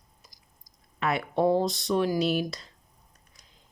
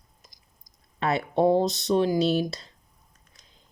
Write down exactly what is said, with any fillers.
I also need